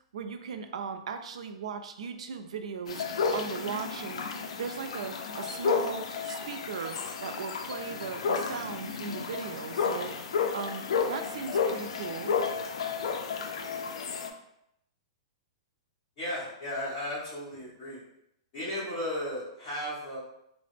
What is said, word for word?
where you can um, actually watch YouTube videos on the launching. There's like a, a small speaker that will play the, the sound in the video. So um, that seems pretty cool. Yeah, yeah, I absolutely agree. Being able to have a